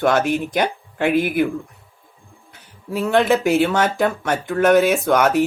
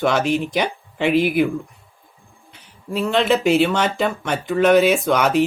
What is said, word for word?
സ്വാധീനിക്കാൻ കഴിയുകയുള്ളൂ. നിങ്ങളുടെ പെരുമാറ്റം മറ്റുള്ളവരെ സ്വാധീനിക്കും